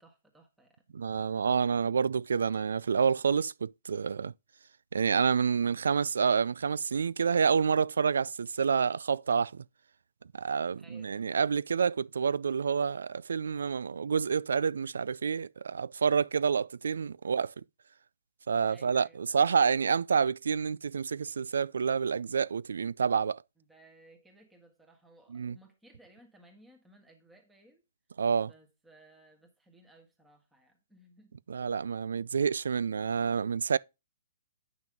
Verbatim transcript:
تحفة تحفة يعني. انا اه انا انا برضو كده، انا يعني في الاول خالص كنت آه، يعني انا من من خمس آه، من خمس سنين كده هي اول مره اتفرج على السلسله خبطه واحده. آه، ايوه يعني قبل كده كنت برضو اللي هو فيلم جزء اتعرض مش عارف ايه اتفرج كده لقطتين واقفل. ف... ايوه فلا ايوه فاهم. بصراحه يعني امتع بكتير ان انت تمسك السلسله كلها بالاجزاء وتبقي متابعه بقى. ده كده كده بصراحة، هو مم. هما كتير تقريبا تمانية تمن أجزاء باين. اه بس بس حلوين قوي بصراحة يعني. لا لا ما, ما يتزهقش منه. أنا من ساعه